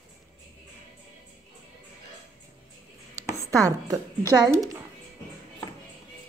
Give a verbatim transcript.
Start Gel